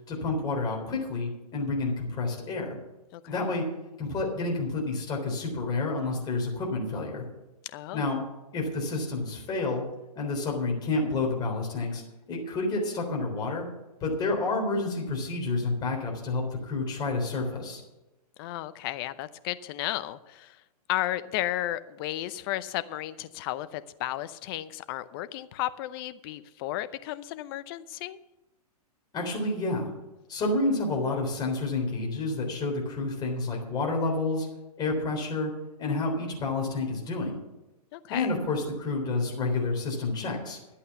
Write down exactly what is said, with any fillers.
to pump water out quickly and bring in compressed air. Okay. That way, compl- getting completely stuck is super rare unless there's equipment failure. Oh. Now, if the systems fail and the submarine can't blow the ballast tanks, it could get stuck underwater, but there are emergency procedures and backups to help the crew try to surface. Oh, okay. Yeah, that's good to know. Are there ways for a submarine to tell if its ballast tanks aren't working properly before it becomes an emergency? Actually, yeah. Submarines have a lot of sensors and gauges that show the crew things like water levels, air pressure, and how each ballast tank is doing. And Okay. of course, the crew does regular system checks.